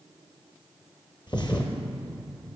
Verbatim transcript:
(no speech)